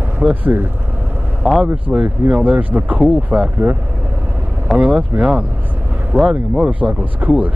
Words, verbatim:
let's see. Obviously, you know, there's the cool factor. I mean, let's be honest. Riding a motorcycle is cool as